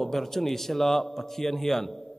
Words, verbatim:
ber chu ni sela pathian hian